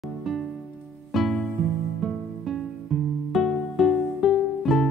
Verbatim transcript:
(no speech)